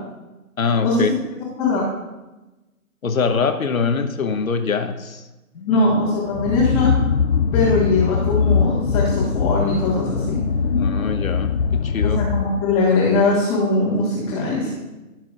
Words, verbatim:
Ah, No sé si okey. toca rap. O sea, rap y luego en el segundo jazz. No, o sea, también es rap, pero lleva como saxofón y cosas así. Ah, ya, qué O sea, chido. como que le agrega su música a eso.